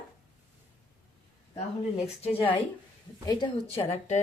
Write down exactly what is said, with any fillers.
তাহলে নেক্সটে যাই। এটা হচ্ছে আর একটা